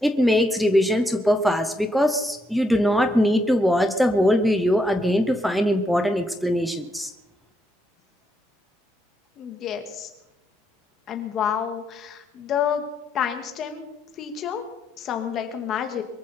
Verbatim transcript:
It makes revision super fast because you do not need to watch the whole video again to find important explanations. Yes. And wow, the timestamp feature sound like a magic.